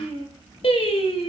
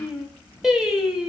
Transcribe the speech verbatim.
(no speech)